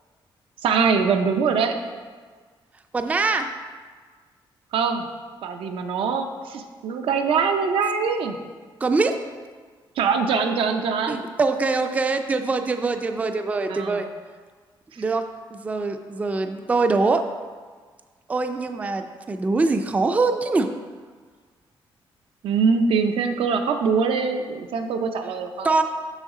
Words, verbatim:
Sai, gần đúng rồi đấy. Quả na. Không, quả gì mà nó nó gai gai gai gai ấy. Quả mít. Chọn chọn chọn chọn. Ok ok, tuyệt vời tuyệt vời tuyệt vời tuyệt vời tuyệt vời. Được, giờ giờ tôi đố. Ôi nhưng mà phải đố gì khó hơn chứ nhỉ? Ừ, tìm xem câu nào hóc búa đây, xem tôi có trả lời được không. Con